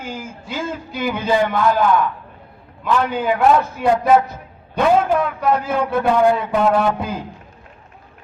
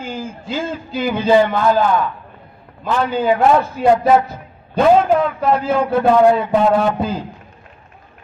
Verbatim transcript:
जीत की विजय माला माननीय राष्ट्रीय अध्यक्ष जोरदार तालियों के द्वारा एक बार आप भी